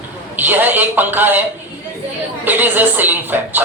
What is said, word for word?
यह एक पंखा है, it is a ceiling fan.